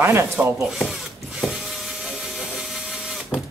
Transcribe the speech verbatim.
Fine at twelve volts.